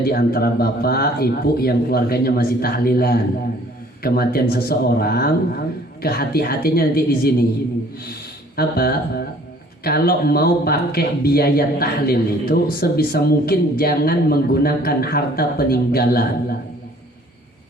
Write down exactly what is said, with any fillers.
Di antara bapak, ibu yang keluarganya masih tahlilan kematian seseorang, kehati-hatinya nanti di sini. Apa? Kalau mau pakai biaya tahlil itu sebisa mungkin jangan menggunakan harta peninggalan.